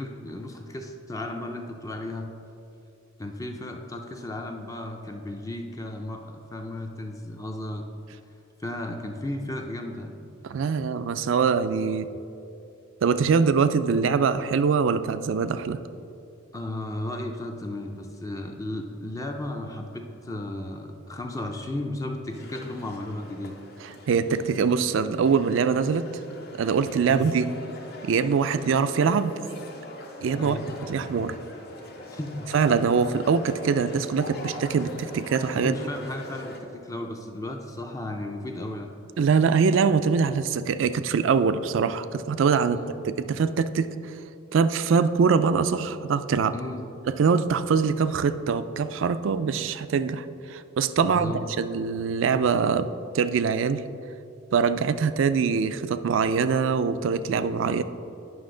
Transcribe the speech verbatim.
نسخة كأس العالم بقى اللي أنت بتقول عليها، كان في الفرق بتاعت كأس العالم بقى، كان بلجيكا ما- فيها مارتنز، هازارد، فيها كان في فرق جامدة. لا لا بس هو يعني، طب انت شايف دلوقتي ان اللعبة حلوة ولا بتاعت زمان احلى؟ آه رأيي بتاعت زمان، بس آه، اللعبة أنا حبيت آه خمسة وعشرين بسبب التكتيكات اللي هم عملوها الجديدة. هي التكتيك، بص أنا اول ما اللعبة نزلت انا قلت اللعبة دي يا اما واحد يعرف يلعب يا اما واحد هتلاقيه حمار. فعلا هو في الاول كانت كده، الناس كلها كانت بتشتكي من التكتيكات أنا وحاجات مش دي. فاهم حاجة فعلا في التكتيك الأول، بس دلوقتي الصراحة يعني مفيد أوي يعني. لا لا، هي اللعبة معتمدة على الذكاء، كانت في الأول بصراحة كانت معتمدة على التكتيك، أنت فاهم تكتيك، فاهم فاهم كورة بمعنى أصح هتعرف تلعب. مم. لكن لو أنت تحفظ لي كام خطة وكام حركة مش هتنجح. بس طبعا عشان بالظبط. اللعبة بترضي العيال فرجعتها تاني خطط معينة وطريقة لعب معينة.